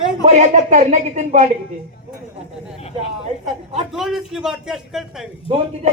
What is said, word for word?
बरं ह्याच्यात करण्या किती पाणी किती दोनच की बात त्या शिकत नाही दोन किती